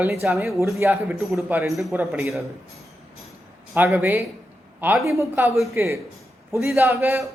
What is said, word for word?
பழனிசாமி உறுதியாக விட்டுக் கொடுப்பார் என்று கூறப்படுகிறது. ஆகவே அதிமுகவுக்கு புதிதாக